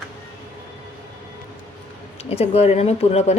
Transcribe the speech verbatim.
याचा गर आहे ना मी पूर्णपणे